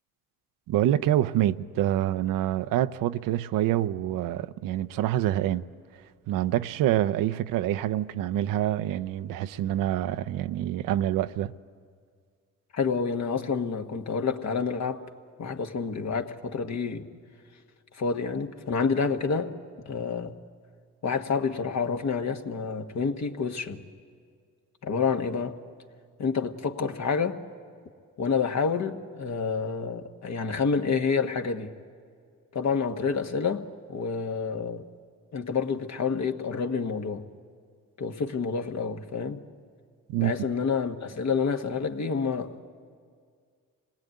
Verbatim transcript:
بقول لك يا ابو حميد، آه، انا قاعد فاضي كده شويه ويعني بصراحه زهقان. ما عندكش آه، اي فكره لاي حاجه ممكن اعملها، يعني بحس ان انا يعني املى الوقت ده. حلو أوي. أنا أصلا كنت أقول لك تعالى نلعب. واحد أصلا بيبقى قاعد في الفترة دي فاضي يعني، فأنا عندي لعبة كده. آه، واحد صاحبي بصراحة عرفني عليها، اسمها عشرين question. عبارة عن إيه بقى؟ أنت بتفكر في حاجة وأنا بحاول آه، يعني أخمن إيه هي الحاجة دي، طبعا عن طريق الأسئلة. وأنت برضو بتحاول إيه تقرب لي الموضوع، توصف لي الموضوع في الأول، فاهم؟ مم. بحيث إن أنا من الأسئلة اللي أنا هسألها لك دي هما